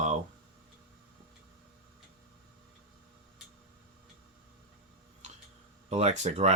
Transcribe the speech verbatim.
Wow. Alexa, grab.